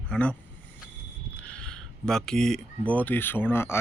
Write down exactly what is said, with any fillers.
ਹੈ ਨਾ। ਬਾਕੀ ਬਹੁਤ ਹੀ ਸੋਹਣਾ